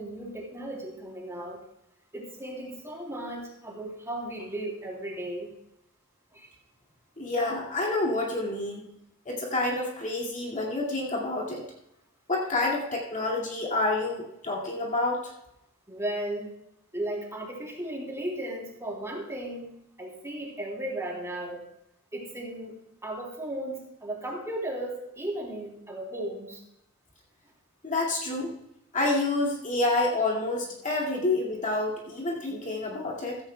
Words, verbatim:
new technology coming out. It's changing so much about how we live every day. Yeah, I know what you mean. It's a kind of crazy when you think about it. What kind of technology are you talking about? Well, like artificial intelligence, for one thing, I see it everywhere now. It's in our phones, our computers, even in our homes. That's true. I use A I almost every day without even thinking about it.